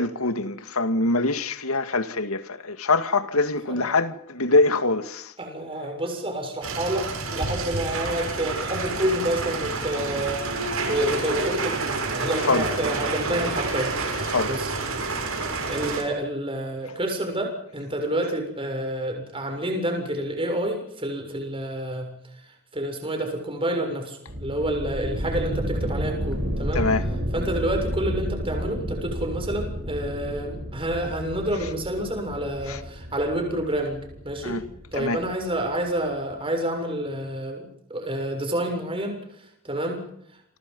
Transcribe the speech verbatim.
الكودينج فماليش فيها خلفية، فشرحك لازم يكون لحد بدائي خالص. انا بص هشرحها لك لحد ما تحب الكود ده خالص. الكرسر ده انت دلوقتي عاملين دمج للاي اي في ال في ال في اسمه ايه ده في الكومبايلر نفسه اللي هو الحاجه اللي انت بتكتب عليها الكود. تمام تمام. فانت دلوقتي كل اللي انت بتعمله انت بتدخل مثلا هنضرب المثال مثلا على على الويب بروجرامينج. ماشي. طيب انا عايز عايز عايز اعمل ديزاين معين. تمام.